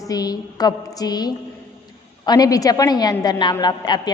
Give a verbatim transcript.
C, કપચી અને બીજા પણ અહીંયા અંદર નામ આપ્યા